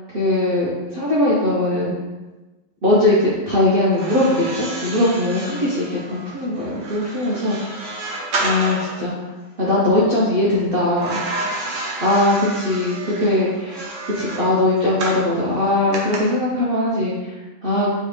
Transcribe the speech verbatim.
그 상대방이 그러면은 먼저 이제 다 얘기하는 거 물어보겠죠? 물어보면은 한 개씩 이렇게 막 푸는 거예요. 그걸 풀면서 아 진짜 '아 난 너 입장도 이해된다. 아 그치. 그게 그치. 아 너 입장 맞아, 맞아. 아 그렇게 생각할 만하지. 아'